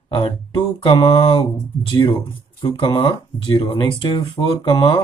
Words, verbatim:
uh, two comma zero two comma zero next four comma